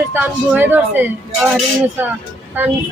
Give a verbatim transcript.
তান বয়ে ধরছে